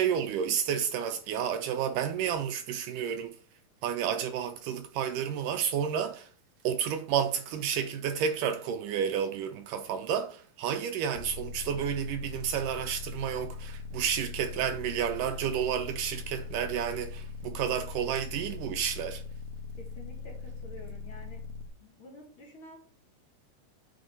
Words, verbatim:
şey oluyor ister istemez. Ya acaba ben mi yanlış düşünüyorum? Hani acaba haklılık payları mı var? Sonra oturup mantıklı bir şekilde tekrar konuyu ele alıyorum kafamda. Hayır yani sonuçta böyle bir bilimsel araştırma yok. Bu şirketler milyarlarca dolarlık şirketler yani bu kadar kolay değil bu işler. Kesinlikle katılıyorum. Yani bunu düşünen